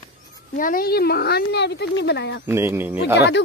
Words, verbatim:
यानी कि महान ने अभी तक नहीं बनाया। नहीं नहीं नहीं जादू